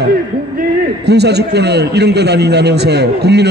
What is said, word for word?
군사 주권을 잃은 것 아니냐면서 국민을